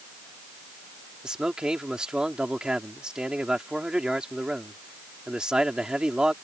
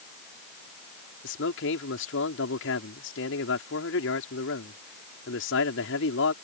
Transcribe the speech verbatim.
The smoke came from a strong double cabin, standing about four hundred yards from the road, and the sight of the heavy log